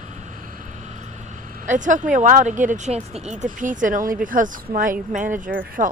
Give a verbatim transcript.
It took me a while to get a chance to eat the pizza, and only because my manager felt